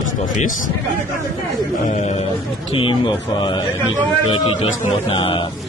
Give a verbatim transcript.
office. Uh, the team of uh, teachers promote na